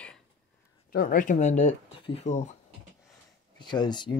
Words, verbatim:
Don't recommend it to people because you